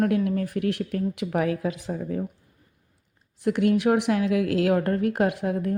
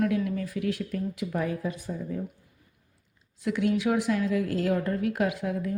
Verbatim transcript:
ਨੜਿਨਵੇਂ free shipping 'ਚ ਬਾਈ ਕਰ ਸਕਦੇ ਹੋ। ਸਕਰੀਨਸ਼ਾਟ ਸੈਂਡ ਕਰਕੇ ਇਹ ਆਰਡਰ ਵੀ ਕਰ ਸਕਦੇ ਹੋ।